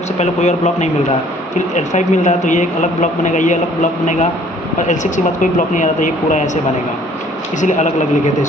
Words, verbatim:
सबसे पहले कोई और ब्लॉक नहीं मिल रहा, फिर एल फाइव मिल रहा है तो ये एक अलग ब्लॉक बनेगा, ये अलग ब्लॉक बनेगा, और एल सिक्स के बाद कोई ब्लॉक नहीं आ रहा तो ये पूरा ऐसे बनेगा, इसीलिए अलग अलग लिखे थे।